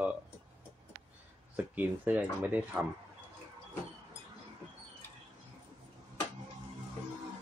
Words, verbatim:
สกรีนเสื้อยังไม่ได้ทำ